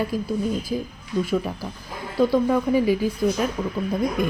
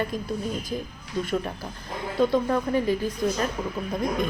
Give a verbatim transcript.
কিন্তু নিয়েছে দুশো টাকা। তো তোমরা ওখানে লেডিস সোয়েটার ওরকম দামে পেয়ে